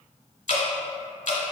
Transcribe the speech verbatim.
(no speech)